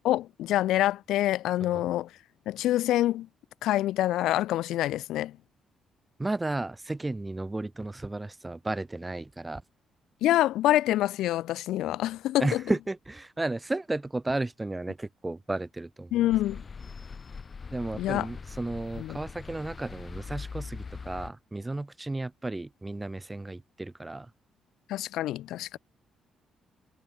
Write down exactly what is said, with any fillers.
お、じゃあ狙って、あそう。の、抽選会みたいなのあるかもしれないですね。まだ世間に登戸の素晴らしさはバレてないから、いや、バレてますよ、私には。まあね、住んでたことある人にはね、結構バレてると思ううんです。ん。でもやっぱり、いや、その、うん、川崎の中でも武蔵小杉とか、溝の口にやっぱりみんな目線がいってるから、確かに、確かに。